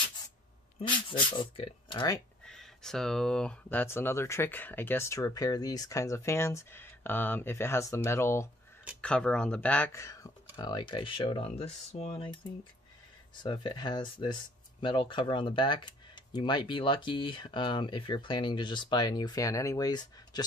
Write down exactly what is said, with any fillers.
Yeah, they're both good. All right. So that's another trick, I guess, to repair these kinds of fans. Um, if it has the metal cover on the back, uh, like I showed on this one, I think. So if it has this metal cover on the back, you might be lucky um, if you're planning to just buy a new fan anyways. Just